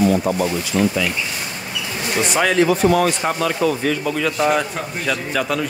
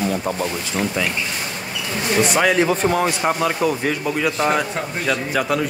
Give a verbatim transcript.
montar o bagulho, não tem. Eu saio ali, vou filmar um escape, na hora que eu vejo o bagulho já tá, já, já tá no